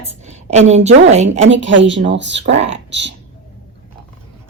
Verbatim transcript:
and enjoying an occasional scratch.